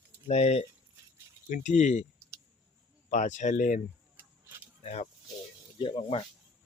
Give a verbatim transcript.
ในพื้นที่ป่าชายเลนนะครับโอ้เยอะมากๆ